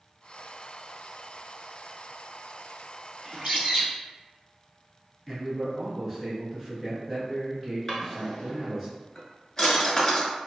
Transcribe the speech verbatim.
And we were almost able to forget that we're engaged in psychoanalysis.